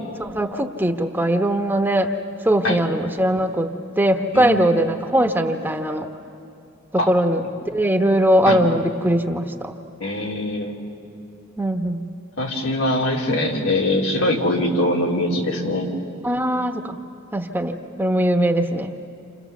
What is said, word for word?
そうそう、クッキーとかいろんなね、商品あるの知らなくって、北海道でなんか本社みたいなの、ところに行って、いろいろあるのびっくりしました。えー、うんうん。私はあれですね、えー白い恋人のイメージですね。ああ、そっか。確かに。それも有名ですね。